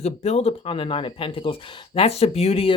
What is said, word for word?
You could build upon the Nine of Pentacles. That's the beauty of